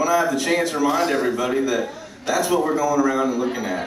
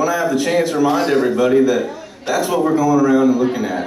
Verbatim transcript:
When I have the chance to remind everybody that that's what we're going around and looking at.